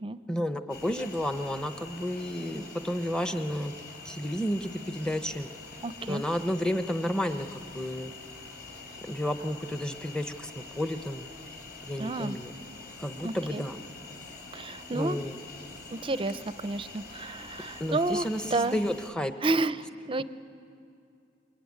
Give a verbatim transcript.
Нет? Ну, она попозже была, но она как бы потом вела же на телевидении какие-то передачи. Но Окей. она одно время там нормально как бы вела, по-моему, какую-то даже передачу "Космополитен". Я не А, помню. Как будто бы окей. да. Ну, Ну интересно, конечно. но здесь Ну она да. создаёт хайп просто. Ну